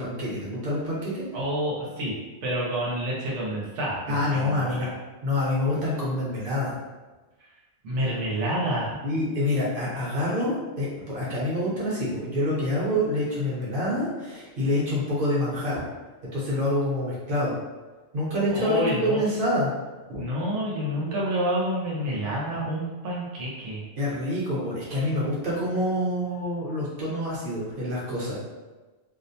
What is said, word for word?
Panqueque, ¿te gustan los panqueques? Oh, sí, pero con leche condensada, por Ah, no, a ejemplo. mí no. No, a mí me gustan con mermelada. Mermelada. Y eh, mira, a- agarro, eh, po- a que a mí me gustan así, pues, yo lo que hago, le echo mermelada y le echo un poco de manjar. Entonces lo hago como mezclado. Nunca le he echado Hoy leche no. condensada. No, yo nunca he probado con mermelada un panqueque. Es rico, po. Es que a mí me gusta como los tonos ácidos en las cosas.